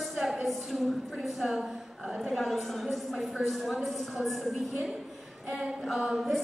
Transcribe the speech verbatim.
first step is to produce a uh, Tagalog song. This is my first one. This is called Sabihin. And um, this